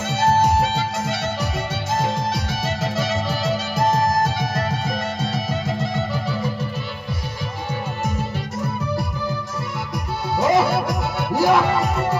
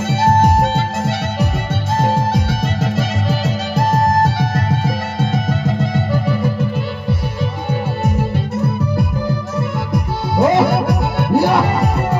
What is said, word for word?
Oh, yeah.